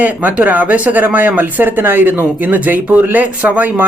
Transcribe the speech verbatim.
മറ്റൊരു ആവേശകരമായ മത്സരത്തിനായിരുന്നു ഇന്ന് ജയ്പൂരിലെ സവായ്